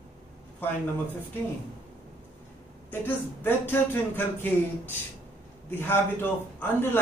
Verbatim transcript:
Point number fifteen. It is better to inculcate the habit of underlying